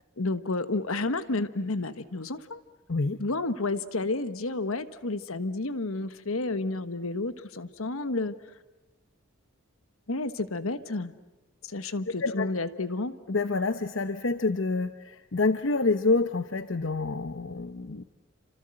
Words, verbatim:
Donc heu, ou remarque même même avec nos enfants. Oui. Tu vois, on pourrait se caler, se dire: «Ouais, tous les samedis, on fait, heu, une heure de vélo tous ensemble», heu Ouais, c'est pas bête, sachant que tout le monde est assez grand. Bah, voilà, c'est ça, le fait de d'inclure les autres, en fait, dans